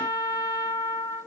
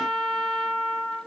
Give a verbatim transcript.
(no speech)